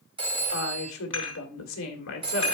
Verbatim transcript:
I should have done the same myself.